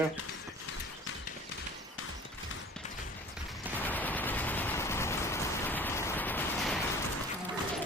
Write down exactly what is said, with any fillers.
(no speech)